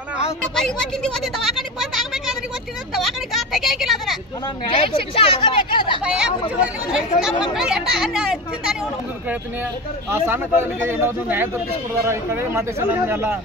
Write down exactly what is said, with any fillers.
ಪಪ್ಪ ಇವತ್ತಿಂದ ಇವತ್ತು ದವಾಖಾನೆ ಬಂದು ಆಗಬೇಕಾದ್ರೆ ಇವತ್ತಿನ ದವಾಖಾನೆ ತೆಗೆಯಂಗಿಲ್ಲ ಅದನ್ನ ಜೈಲ್ ಶಿಕ್ಷೆ ಆಗಬೇಕಾದ ಭಯ ಮುಚ್ಚುವಲ್ಲಿ ಮಕ್ಕಳು ಎಟ್ಟ ತಿಂತಾನೆ ಇವನು. ಆ ಸಣ್ಣ ಕಡೆಗೆ ಏನಾದ್ರು ನ್ಯಾಯ ದೊರಕಿಸ್ಕೊಡ್ತಾರ ಈ ಕಡೆ ಮಾತೇಶ ನಮ್ಗೆಲ್ಲ